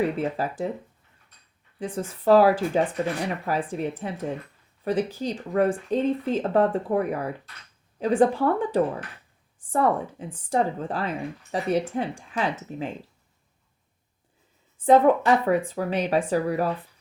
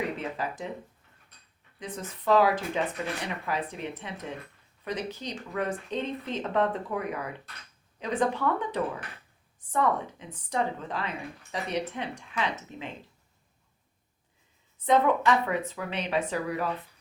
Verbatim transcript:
be affected. This was far too desperate an enterprise to be attempted, for the keep rose eighty feet above the courtyard. It was upon the door, solid and studded with iron, that the attempt had to be made. Several efforts were made by Sir Rudolph,